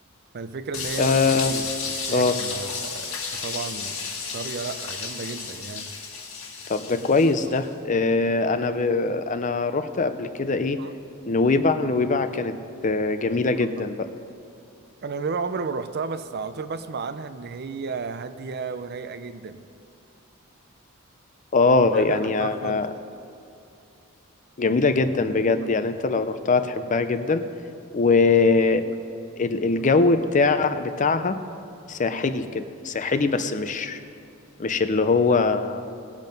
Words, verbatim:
ما الفكره ان هي اه اه طبعا قريه لا جامده جدا يعني. طب ده كويس ده. آه انا ب... انا رحت قبل كده ايه، نويبع. نويبع كانت آه جميلة جدا بقى. انا بقى عمري ما روحتها، بس على طول بسمع عنها ان هي هاديه ورايقه جدا. اه عمري ما يعني روحتها خالص. آه، جميلة جدا بجد. يعني انت لو رحتها تحبها جدا. والجو بتاع بتاعها ساحلي كده، ساحلي بس مش مش اللي هو